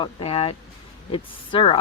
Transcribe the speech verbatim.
that it's syrup.